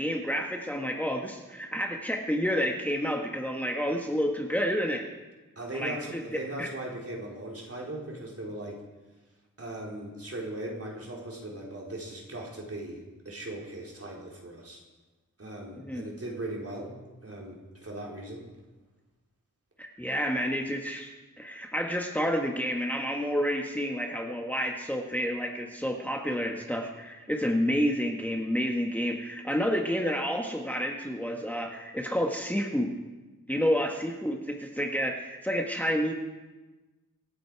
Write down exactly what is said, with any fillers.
game graphics. I'm like, oh, this. I had to check the year that it came out because I'm like, oh, this is a little too good, isn't it? I think, like, that's, I think that's why it became a launch title, because they were like, um, straight away, Microsoft must have been like, well, this has got to be a showcase title for us. Um, mm-hmm. And it did really well um, for that reason. Yeah, man, it's, it's I just started the game and I'm I'm already seeing like how well, why it's so fa- like it's so popular and stuff. It's an amazing game, amazing game. Another game that I also got into was uh, it's called Sifu. Do you know uh, Sifu? It's, it's like a it's like a Chinese